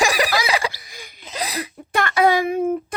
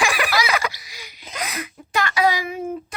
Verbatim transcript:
Ta, um,